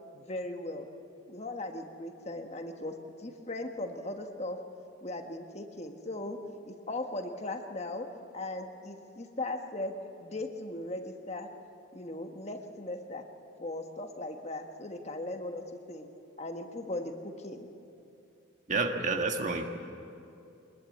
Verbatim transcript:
very well. We all had a great time, and it was different from the other stuff we had been taking. So it's all for the class now, and his sister said dates will register, you know, next semester for stuff like that, so they can learn one or two things and improve on the cooking. Yep, yeah, that's really